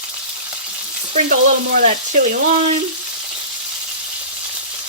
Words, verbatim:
Sprinkle a little more of that chili lime.